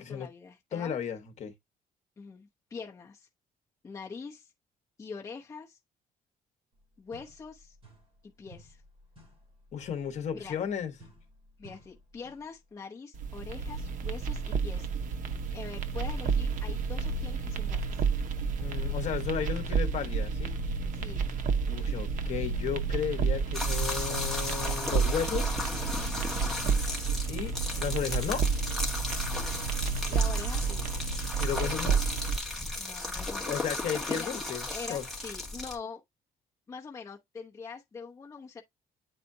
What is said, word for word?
Toda la vida. Toda la vida, ok. Uh-huh. Piernas, nariz y orejas, huesos y pies. Uy, son muchas opciones. Mira, mira sí. Piernas, nariz, orejas, huesos y pies. A ver, puedes elegir, hay dos opciones que son buenas. Mm, o sea, solo hay dos opciones válidas, ¿sí? Sí. Uy, ok, yo creería que son los huesos y las orejas, ¿no? La oreja sí. ¿Y los huesos no? O sea, que hay piernas, sí. Era, sí, no, más o menos, tendrías de un uno a un cero